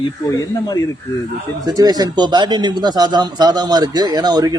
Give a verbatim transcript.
இப்போ என்ன மாதிரி இருக்கு சிச்சுவேஷன்? இப்போ பேட்டிங் டீமுக்கு தான் சாதகமா இருக்கு. ஏன்னா ஒரு